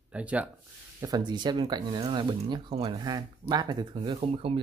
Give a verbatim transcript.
Đấy chưa? Cái phần dì xét bên cạnh này nó là bình nhé, không phải là hai. Bát này thường thường không không